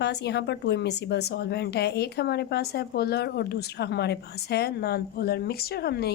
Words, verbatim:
पास यहाँ पर to immiscible solvent है, एक हमारे पास है पोलर और दूसरा हमारे पास है नॉन पोलर। मिक्सचर हमने